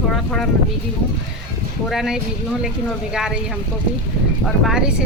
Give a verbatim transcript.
थोड़ा थोड़ा मैं भीगी हूँ, पूरा नहीं भीगी हूँ, लेकिन वो भिगा रही है हमको भी। और बारिश